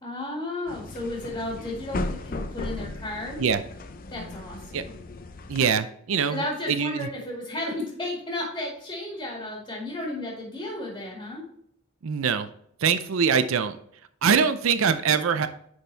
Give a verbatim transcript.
Oh, so is it all digital? People put in their card? Yeah. That's Yep. awesome. Yeah, you 'Cause know, I was they just wondering do if it was having taking all that change out all the time. You don't even have to deal with that, huh? No. Thankfully, I don't. I don't think I've ever ha